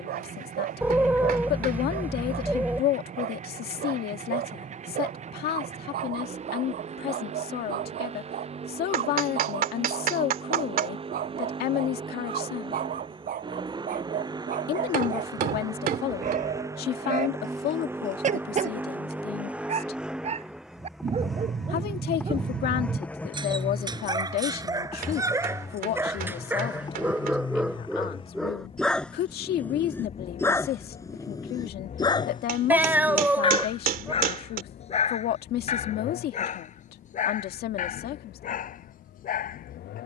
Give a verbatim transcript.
since that time. But the one day that had brought with it Cecilia's letter set past happiness and present sorrow together so violently and so cruelly that Emily's courage sank. In the number for the Wednesday following, she found a full report of the proceedings at the inquest. Having taken for granted that there was a foundation in truth for what she herself had told in her aunt's room, could she reasonably resist the conclusion that there must be a foundation in truth for what Missus Mosey had heard under similar circumstances?